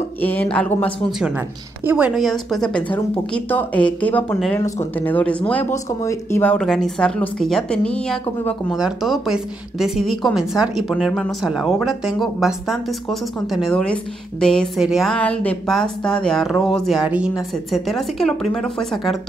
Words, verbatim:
en algo más funcional. Y bueno, ya después de pensar un poquito eh, qué iba a poner en los contenedores nuevos, cómo iba a organizar los que ya tenía, cómo iba a acomodar todo, pues decidí comenzar y poner manos a la obra. Tengo bastantes cosas, contenedores de cereal, de pasta, de arroz, de harinas, etcétera. Así que lo primero fue sacar